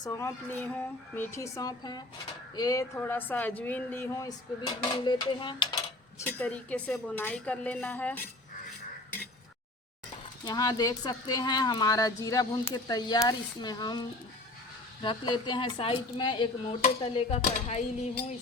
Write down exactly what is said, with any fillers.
सौंफ ली हूँ, मीठी सौंफ है। ये थोड़ा सा अजवाइन ली हूँ, इसको भी भून लेते हैं। अच्छी तरीके से भुनाई कर लेना है। यहाँ देख सकते हैं हमारा जीरा भून के तैयार। इसमें हम रख लेते हैं साइड में। एक मोटे तले का कढ़ाई ली हूँ,